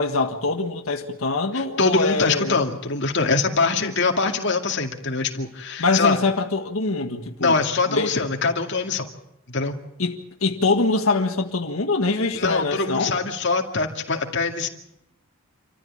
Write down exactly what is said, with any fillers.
voz alta, todo mundo tá escutando? Todo mundo é... tá escutando, todo mundo tá escutando. Essa parte, tem uma parte de voz alta sempre, entendeu? Tipo, mas essa missão é pra todo mundo, tipo... Não, é só da Luciana, cada um tem uma missão, entendeu? E, e todo mundo sabe a missão de todo mundo? Nem vejo. Não, né? todo mundo Não. sabe, só tá, tipo, até eles...